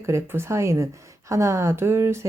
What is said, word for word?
그래프 사이는 하나, 둘, 셋,